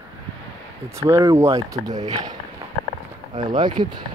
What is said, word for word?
It's very white today. I like it.